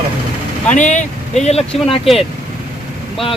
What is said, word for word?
आणि हे जे लक्ष्मण हाके आहेत